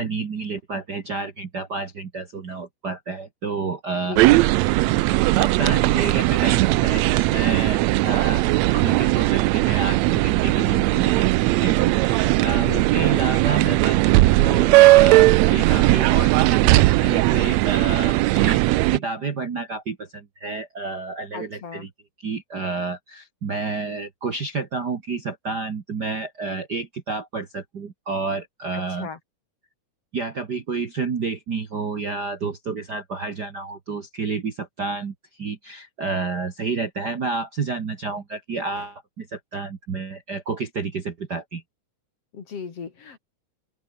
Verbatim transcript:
नींद नहीं ले पाते हैं, चार घंटा, पाँच घंटा सोना हो पाता है। तो अ, थोड़ा प्लान ये करने का ही होता है कि मैं अ, रोज़ सो सकते हैं आठ घंटे की नींद ले अ, उसके अलावा मैं बाकी जो मुझे किताबें पढ़ना काफ़ी पसंद है अ, अलग-अलग अच्छा। तरीके की अ, मैं कोशिश करता हूँ कि सप्ताहांत में अ, एक किताब पढ़ सकूँ और अ अच्छा। या कभी कोई फ़िल्म देखनी हो या दोस्तों के साथ बाहर जाना हो, तो उसके लिए भी सप्ताहांत ही अ, सही रहता है। मैं आपसे जानना चाहूँगा कि आप अपने सप्ताहांत में अ, को किस तरीके से बिताती हैं? जी, जी।